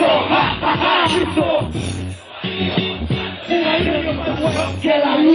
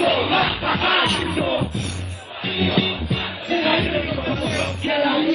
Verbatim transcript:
Que la